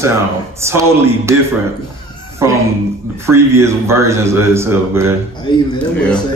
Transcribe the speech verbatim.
sound totally different from the previous versions of itself, man. I even yeah.